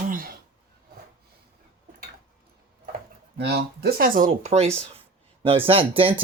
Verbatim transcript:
Now, this has a little price. No, it's not dented.